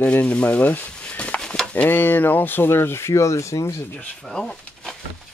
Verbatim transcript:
that into my list. And also there's a few other things that just fell.